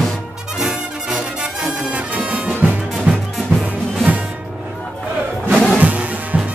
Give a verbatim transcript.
(no speech)